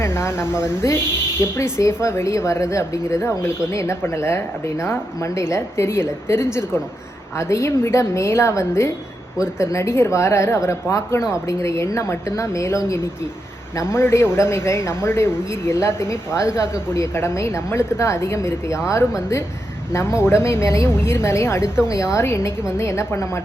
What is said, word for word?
நம்ம வந்து எப்படி சேஃபாக வெளியே வர்றது அப்படிங்கிறது அவங்களுக்கு வந்து என்ன பண்ணலை அப்படின்னா மண்டையில் தெரியலை, தெரிஞ்சிருக்கணும். அதையும் விட மேலாக வந்து ஒருத்தர் நடிகர் வாராரு, அவரை பார்க்கணும் அப்படிங்கிற எண்ணம் மட்டும்தான் மேலோங்கி நிற்கி. நம்மளுடைய உடைமைகள், நம்மளுடைய உயிர் எல்லாத்தையுமே பாதுகாக்கக்கூடிய கடமை நம்மளுக்கு தான் அதிகம் இருக்குது. யாரும் வந்து நம்ம உடைமை மேலேயும் உயிர் மேலேயும் அடுத்தவங்க யாரும் என்றைக்கும் வந்து என்ன பண்ண மாட்டாங்க.